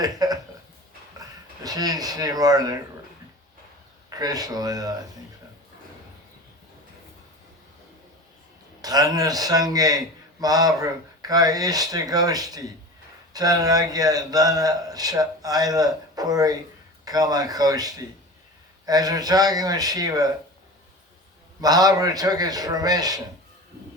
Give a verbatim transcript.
she, she more than gracefully, I think so. Tana Sange Mahaprabhu Kar Ishta Goshti Tanragya Dana Aila Puri Kama Koshti. As we're talking with Shiva, Mahaprabhu took his permission